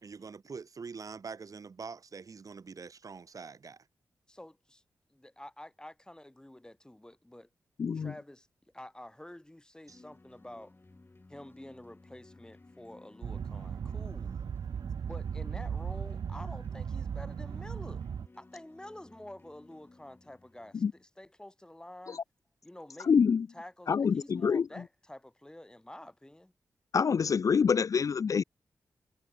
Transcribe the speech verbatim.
and you're going to put three linebackers in the box, that he's going to be that strong side guy. So I, I, I kind of agree with that too. But, but Travis, I, I heard you say something about him being a replacement for Oluokun. Cool. But in that role, I don't think he's better than Miller. I think Miller's more of a Oluokun type of guy. Stay, stay close to the line, you know, make tackles. I don't disagree. He's more of that type of player, in my opinion. I don't disagree, but at the end of the day,